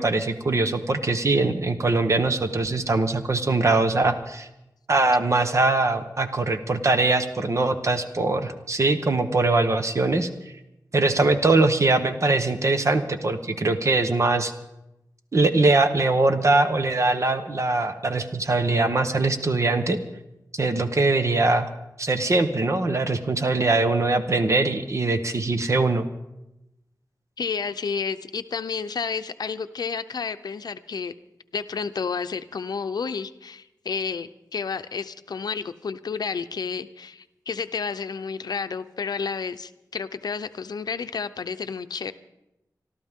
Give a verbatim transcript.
parece curioso porque sí, en, en Colombia nosotros estamos acostumbrados a, a más a, a correr por tareas, por notas, por, sí, como por evaluaciones, pero esta metodología me parece interesante porque creo que es más, le, le, a- le aborda o le da la, la, la responsabilidad más al estudiante, que es lo que debería ser siempre, ¿no? La responsabilidad de uno de aprender y, y de exigirse uno. Sí, así es. Y también, ¿sabes? Algo que acabé de pensar que de pronto va a ser como, uy, eh, que va, es como algo cultural que, que se te va a hacer muy raro, pero a la vez creo que te vas a acostumbrar y te va a parecer muy chévere.